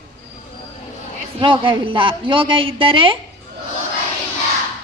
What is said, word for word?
ರೋಗವಿಲ್ಲ. ಯೋಗ ಇದ್ದರೆ